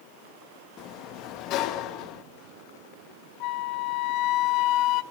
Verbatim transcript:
(no speech)